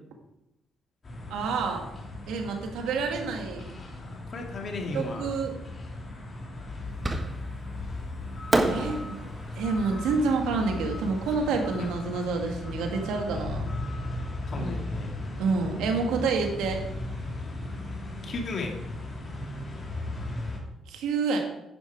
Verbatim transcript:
ああ、え、待って、食べられない。これ食べれへんわ。え、え、もう全然わからんねんけど、多分このタイプのなぞなぞ私苦手ちゃうかな。かもね。うん、え、もう答え言って。きゅうえん。きゅうえん。